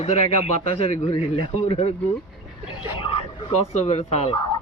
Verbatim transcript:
ওদের একা বাতাসের ঘুরি লেবুর কচ্ছপের ছাল।